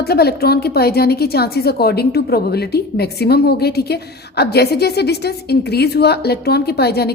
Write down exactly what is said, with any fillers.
मतलब इलेक्ट्रॉन के पाए जाने के chances according to probability maximum हो गए, ठीक है। अब जैसे जैसे डिस्टेंस इंक्रीज हुआ इलेक्ट्रॉन के पाए जाने